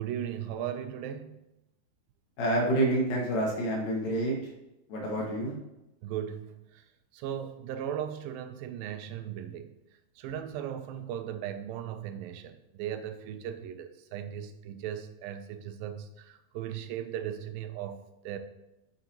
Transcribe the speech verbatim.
Good evening. How are you today? Uh, good evening. Thanks for asking. I'm doing great. What about you? Good. So, the role of students in nation building. Students are often called the backbone of a nation. They are the future leaders, scientists, teachers, and citizens who will shape the destiny of their